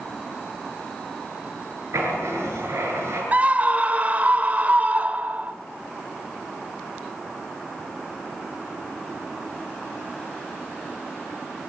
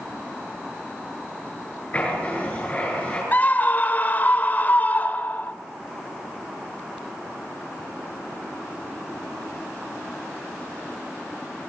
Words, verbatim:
(no speech)